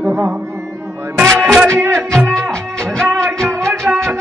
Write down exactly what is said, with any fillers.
हाँ